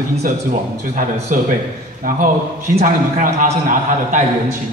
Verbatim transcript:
音色之王就是它的设备，然后平常你们看到它是拿它的带圆琴